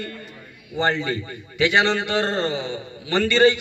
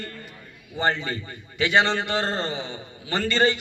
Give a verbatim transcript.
वाढली. त्याच्यानंतर मंदिरही